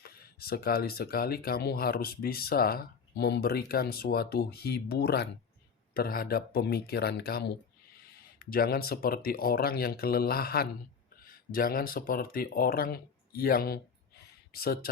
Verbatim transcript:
Sekali-sekali kamu harus bisa memberikan suatu hiburan terhadap pemikiran kamu. Jangan seperti orang yang kelelahan. Jangan seperti orang yang secara